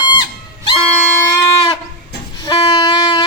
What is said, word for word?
(no speech)